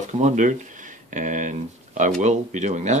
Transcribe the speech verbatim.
Come on, dude. And I will be doing that.